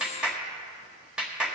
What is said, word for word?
(no speech)